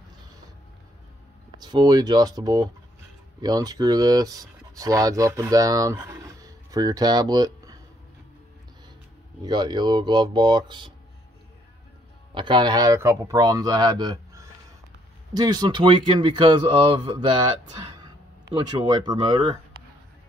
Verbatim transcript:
It's fully adjustable. You unscrew this, it slides up and down for your tablet. You got your little glove box. I kind of had a couple problems. I had to do some tweaking because of that windshield wiper motor.